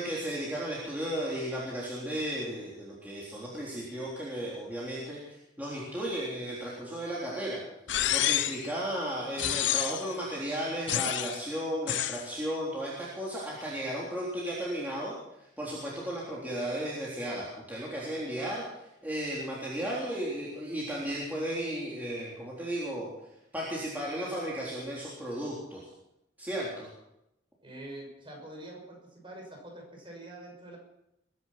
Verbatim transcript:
que se dedican al estudio y la aplicación de, de lo que son los principios que me, obviamente los instruyen en el transcurso de la carrera. Lo que implica el, el trabajo con los materiales, la aleación, la extracción, todas estas cosas, hasta llegar a un producto ya terminado, por supuesto con las propiedades deseadas. Usted lo que hace es enviar eh, el material y, y también puede, eh, ¿cómo te digo?, participar en la fabricación de esos productos, ¿cierto? Eh, ya podríamos participar, esa otra especialidad dentro de la...